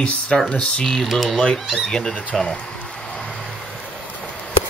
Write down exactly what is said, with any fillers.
He's starting to see a little light at the end of the tunnel.